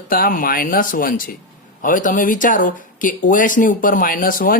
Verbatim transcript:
વત્તા minus one છે. હવે તમે વિચારો કે ઓએચ ની ઉપર માઇનસ વન